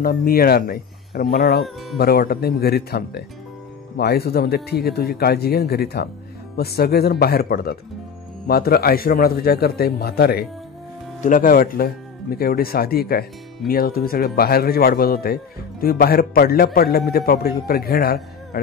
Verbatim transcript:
मी येणार नाही कारण मला बरं वाटत नाही, मी घरी थांबते. मग आई सुद्धा म्हणते ठीक आहे तुझी काळजी घे घरी थांब. मग सगळेजण बाहेर पडतात. मात्र ऐश्वर्या मनात विचार करते म्हातारे तुला काय वाटलं मी काय एवढी साधी काय, मी आता तुम्ही सगळे बाहेर वाट बघत होते, तुम्ही बाहेर पडल्या पडल्या मी ते प्रॉपर्टी पेपर घेणार